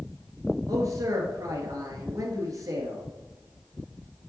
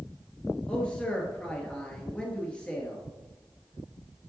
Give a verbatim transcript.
"Oh, sir," cried I, "when do we sail?"